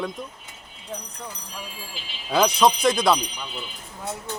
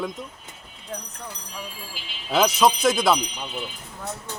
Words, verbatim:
বলেন তো হ্যাঁ সবচাইতে দামি মালবরো